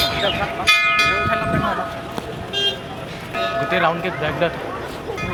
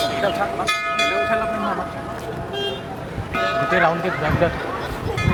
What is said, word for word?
গোটেই ৰাউণ্ডকে ঘূৰাই ঘূৰাই